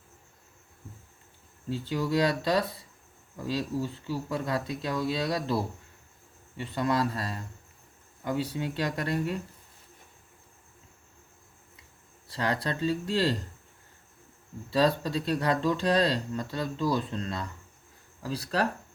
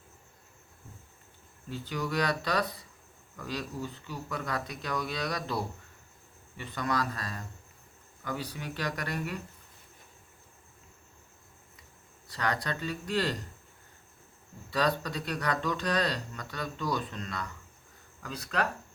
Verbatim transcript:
नीचे हो गया दस और ये उसके ऊपर घाते क्या हो जाएगा दो, जो समान है। अब इसमें क्या करेंगे, छियासठ लिख दिए, दस पर देखिए घात दो ठे है मतलब दो शून्य। अब इसका